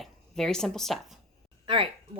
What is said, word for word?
Very simple stuff. All right.